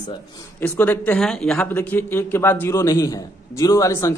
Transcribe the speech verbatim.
इसको देखते हैं, यहाँ पे देखिए एक के बाद जीरो नहीं है, जीरो वाली संख्या